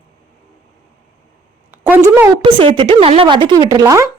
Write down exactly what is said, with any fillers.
கொஞ்சமா உப்பு சேர்த்துட்டு நல்லா வதக்கி விட்டுறலாம்.